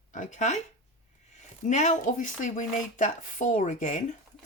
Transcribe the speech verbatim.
Okay. Now, obviously, we need that four again.